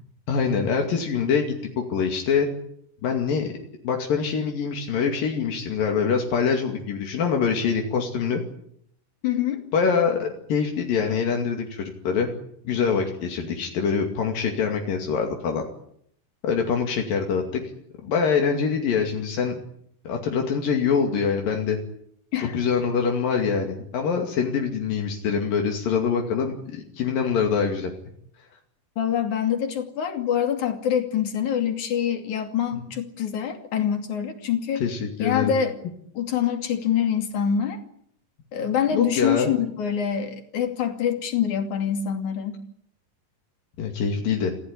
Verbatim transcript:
Aynen. Ertesi günde gittik okula işte. Ben ne Bugs Bunny şey mi giymiştim? Öyle bir şey giymiştim galiba. Biraz palyaçoluk gibi düşün ama böyle şeyli kostümlü. Hı hı. Bayağı keyifliydi yani. Eğlendirdik çocukları. Güzel vakit geçirdik işte. Böyle bir pamuk şeker makinesi vardı falan. Öyle pamuk şeker dağıttık. Bayağı eğlenceliydi ya. Şimdi sen hatırlatınca iyi oldu yani. Ben de çok güzel anılarım var yani. Ama seni de bir dinleyeyim isterim. Böyle sıralı bakalım. Kimin anıları daha güzel? Valla bende de çok var. Bu arada takdir ettim seni. Öyle bir şeyi yapman çok güzel, animatörlük. Çünkü Teşekkür ederim. genelde utanır, çekinir insanlar. Ee, Ben de Yok ya. düşünmüşümdür böyle, hep takdir etmişimdir yapan insanları. Ya keyifliydi.